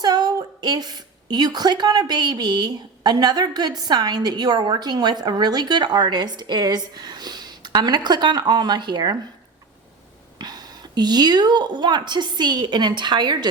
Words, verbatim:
So if you click on a baby, another good sign that you are working with a really good artist is, I'm going to click on Alma here. You want to see an entire